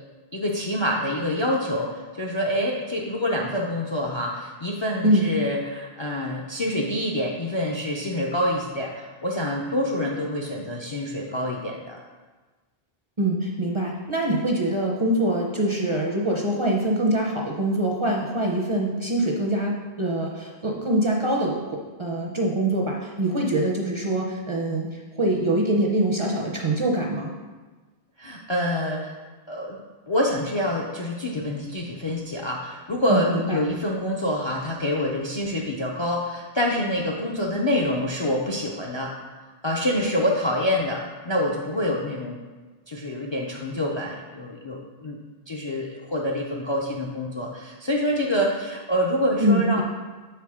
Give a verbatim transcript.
一个起码的一个要求，就是说，哎，这如果两份工作哈，一份嗯。是呃薪水低一点，一份是薪水高一些点，我想多数人都会选择薪水高一点的。嗯，明白。那你会觉得工作就是如果说换一份更加好的工作，换换一份薪水更加呃，更更加高的工呃，这种工作吧，你会觉得就是说，嗯，会有一点点那种小小的成就感吗？呃呃，我想是要就是具体问题具体分析啊。如果嗯，明白。有一份工作哈，他给我这个薪水比较高，但是那个工作的内容是我不喜欢的，呃，甚至是我讨厌的，那我就不会有那种就是有一点成就感，有有嗯，就是获得了一份高薪的工作。所以说这个呃，如果说嗯，让明